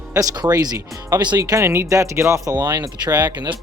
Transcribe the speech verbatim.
That's crazy. Obviously, you kind of need that to get off the line at the track, and that's